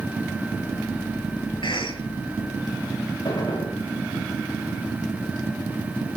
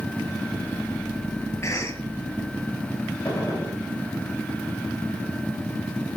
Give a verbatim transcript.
(no speech)